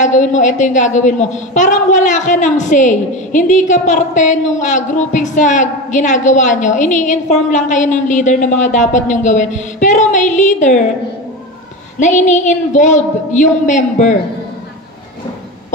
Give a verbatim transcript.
gagawin mo, ito yung gagawin mo. Parang wala ka ng say. Hindi ka parte nung uh, grouping sa ginagawa nyo. Ini-inform lang kayo ng leader na mga dapat nyong gawin. Pero may leader na ini-involve yung member.